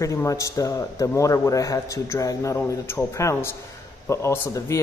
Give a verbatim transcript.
Pretty much the, the motor would have had to drag not only the twelve pounds, but also the vehicle.